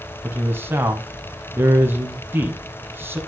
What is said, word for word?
but to the south there is deep